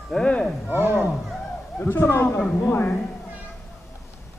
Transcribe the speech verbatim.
네, 어, 몇 초 나올까 궁금하네.